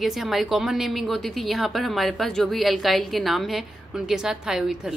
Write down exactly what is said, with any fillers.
जैसे हमारी common naming होती थी, यहाँ पर हमारे पास जो भी एल्काइल के नाम हैं उनके साथ थायोईथर